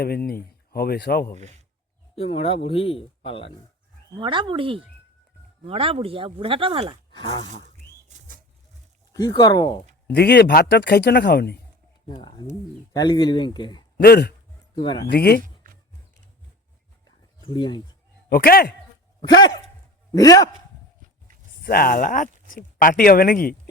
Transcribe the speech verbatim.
নি হবে সব হবে। এ মরা বুড়ি পারলা না। মরা বুড়ি মরা বুড়ি আর বুড়াটা ভালা। হ্যাঁ হ্যাঁ কি করবো দিদি ভাত টাত খাইছো না খাওনি? আমি চালি গেলি ব্যাংকে দূর তোমার দিদি তুই আই ওকে ওকে দিদি সালা পার্টি হবে নাকি?